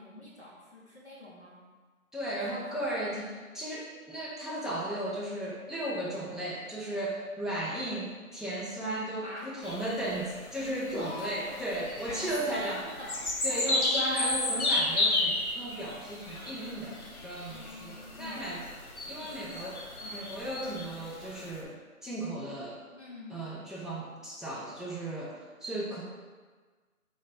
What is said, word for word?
容易早，是是那种吗？对，然后个儿也挺，其实那它的饺子有就是六个种类，就是软硬甜酸都不啊？同的等级，就是种类。对，我去了才知道，对，又酸啊，又很软，又很那种表皮很硬硬的，不知道怎么说。在美，因为美国美国有挺多就是进口的，嗯呃，这方饺子就是所以可